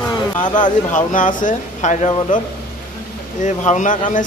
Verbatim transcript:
এটা আজি ভাওনা আছে হায়দৰাবাদত। এই ভাওনাৰ কাৰণে